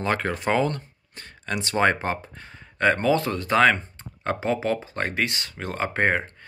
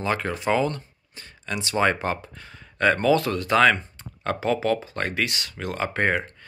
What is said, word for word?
Lock your phone and swipe up. Uh, most of the time a pop-up like this will appear.